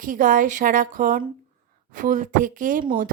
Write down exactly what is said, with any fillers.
সাক্ষী গায় সারাক্ষণ ফুল থেকে মধু